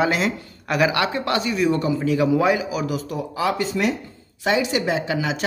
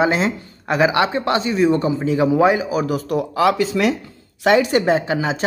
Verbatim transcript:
वाले हैं। अगर आपके पास भी वीवो कंपनी का मोबाइल और दोस्तों आप इसमें साइड से बैक करना चाहते